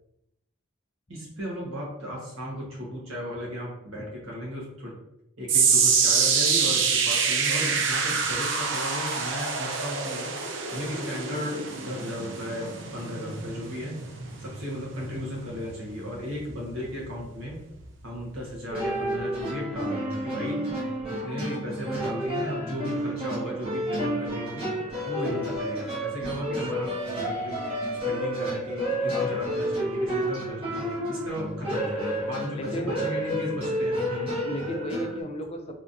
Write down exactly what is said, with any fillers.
इस पे हम लोग बात आज शाम को छोटू चाय वाले के यहाँ बैठ के कर लेंगे। उस थोड़ी एक एक दो दो चाय आ जाएगी और फिर बात कर लेंगे। और जहाँ तक बजट का सवाल है, मैं करता हूँ कि मेरी स्टैंडर्ड दस हज़ार रुपये या पंद्रह हज़ार रुपये जो भी है सबसे मतलब कंट्रीब्यूशन कर लेना चाहिए। और एक बंदे के अकाउंट में हम दस हज़ार या पंद्रह हज़ार जो भी डाल देंगे भाई, जितने भी पैसे में डाल दिए हैं, अब जो भी खर्चा होगा जो भी पेमेंट करेंगे वो वही होता रहेगा। ऐसे क्या होगा कि हमारा स्पेंडिंग करा कि इस हज़ार खर्च करके इसका खर्चा बाद में जो पैसे बचेंगे नहीं बचते हैं। लेकिन वही है कि हम लोग को सब